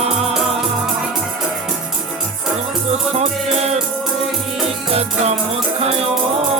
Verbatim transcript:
सुख के कदम खयो।